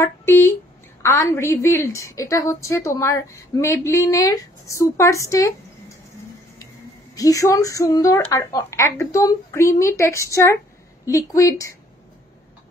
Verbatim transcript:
forty আনরিভিলড, এটা হচ্ছে তোমার মেবলিনের সুপার স্টে, ভীষণ সুন্দর আর একদম ক্রিমি টেক্সচার, লিকুইড